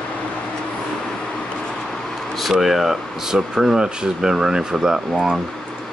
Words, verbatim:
So yeah, so pretty much has been running for that long.